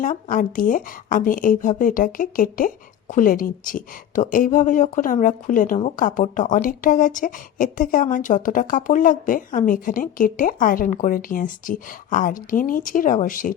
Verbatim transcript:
আর দিয়ে আমি এইভাবে এটাকে কেটে খুলে নিচ্ছি। তো এইভাবে যখন আমরা খুলে নেব, কাপড়টা অনেকটা গেছে, এর থেকে আমার যতটা কাপড় লাগবে আমি এখানে কেটে আয়রন করে নিয়ে আসছি। আর নিয়ে নিয়েছি রাবার শিট।